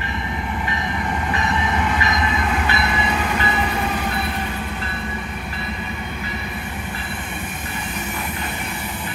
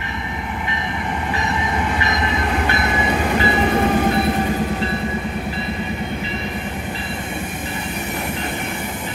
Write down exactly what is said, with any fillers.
(no speech)